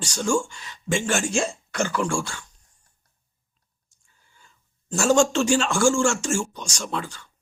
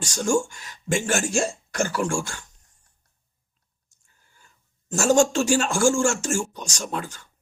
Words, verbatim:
ಬಿಸಲು ಬೆಂಗಾಡಿಗೆ ಕರ್ಕೊಂಡು ಹೋದ್ರು. ನಲವತ್ತು ದಿನ ಹಗಲು ರಾತ್ರಿ ಉಪವಾಸ ಮಾಡಿದ್ರು.